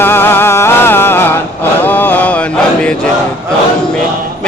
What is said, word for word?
ও নবীজি তুমি